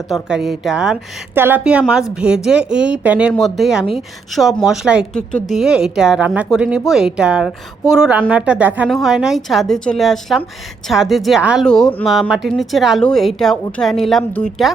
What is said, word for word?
তরকারি এটা। আর তেলাপিয়া মাছ ভেজে এই প্যানের মধ্যেই আমি সব মশলা একটু একটু দিয়ে এটা রান্না করে নেব। এটার পুরো রান্নাটা দেখানো হয় নাই, ছাদে চলে আসলাম। ছাদে যে আলু, মাটির নিচের আলু, এইটা উঠায় নিলাম দুইটা।